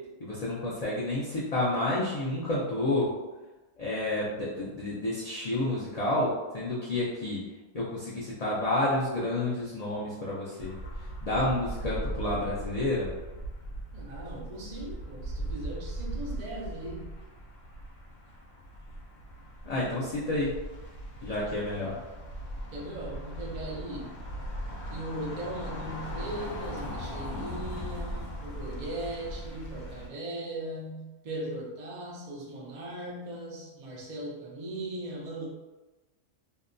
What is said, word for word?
e você não consegue nem citar mais de um cantor é, de, de, desse estilo musical, sendo que aqui eu consegui citar vários grandes nomes para você da música popular brasileira? Não, não consigo. Se tu quiser, eu te cito uns dez aí. Ah, então cita aí, já que é melhor. É melhor, vou pegar aí. Eu até uma Freitas, Michelinha, o Borghetti, Porcavéia, Pedro Hortaça, Os Monarcas, Marcelo Caminha, Mano